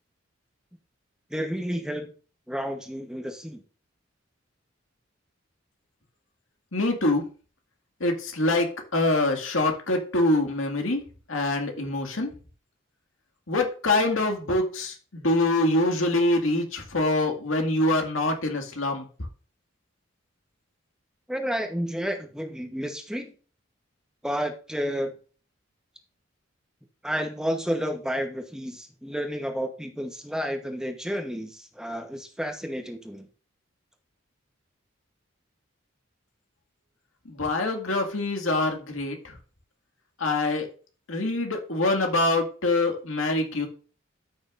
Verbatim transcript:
They really help ground you in the sea. Me too. It's like a shortcut to memory and emotion. What kind of books do you usually reach for when you are not in a slump? Well, I enjoy a good mystery, but uh, I also love biographies. Learning about people's lives and their journeys uh, is fascinating to me. Biographies are great. I read one about uh, Mary Curie